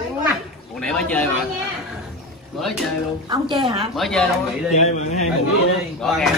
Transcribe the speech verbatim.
Con này mới chơi mà. Mới chơi luôn. Ông chơi hả? Mới chơi luôn. Chơi mà hai người đi.